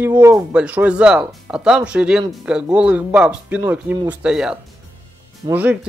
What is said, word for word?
его в большой зал, а там шеренга голых баб спиной к нему стоят. Мужик